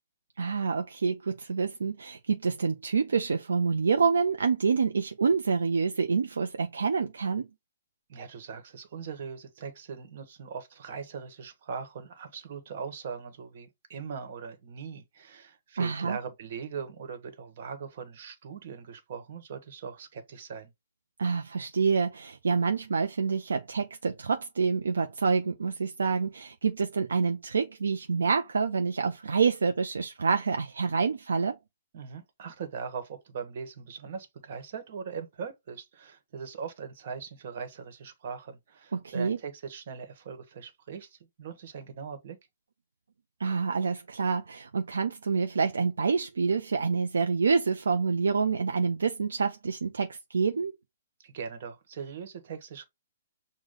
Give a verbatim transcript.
Ah, okay, gut zu wissen. Gibt es denn typische Formulierungen, an denen ich unseriöse Infos erkennen kann? Ja, du sagst es, unseriöse Texte nutzen oft reißerische Sprache und absolute Aussagen, also wie immer oder nie. Fehlen Aha. klare Belege oder wird auch vage von Studien gesprochen, solltest du auch skeptisch sein. Ah, verstehe. Ja, manchmal finde ich ja Texte trotzdem überzeugend, muss ich sagen. Gibt es denn einen Trick, wie ich merke, wenn ich auf reißerische Sprache hereinfalle? Mhm. Achte darauf, ob du beim Lesen besonders begeistert oder empört bist. Das ist oft ein Zeichen für reißerische Sprache. Wenn ein Okay. Text jetzt schnelle Erfolge verspricht, lohnt sich ein genauer Blick. Ah, alles klar. Und kannst du mir vielleicht ein Beispiel für eine seriöse Formulierung in einem wissenschaftlichen Text geben? Gerne doch. Seriöse Texte